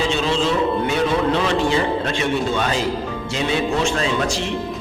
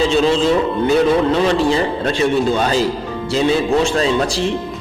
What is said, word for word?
जो रोज़ो मेड़ो नव ॾींहं रखियो वेंदो आहे जंहिंमें गोश्त ऐं मच्छी